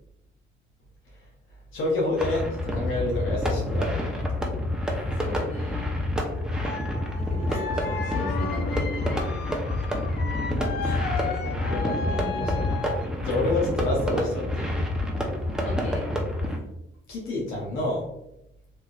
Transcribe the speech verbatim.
消去法でね、ちょっと考えるのが優しい。じゃあ俺もちょっとラスト出しとって。キティちゃんの